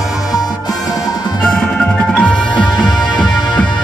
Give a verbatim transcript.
(no speech)